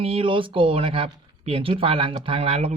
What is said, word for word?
นี้โรสโกนะครับเปลี่ยนชุดฝาหลังกับทางร้านล็อก